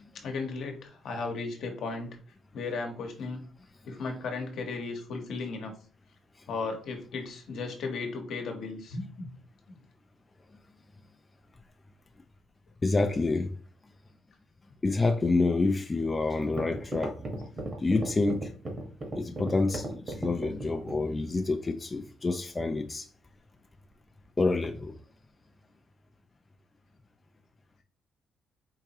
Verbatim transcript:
I can relate. I have reached a point where I am questioning if my current career is fulfilling enough or if it's just a way to pay the bills. Exactly. It's hard to know if you are on the right track. Do you think it's important to love your job, or is it okay to just find it tolerable?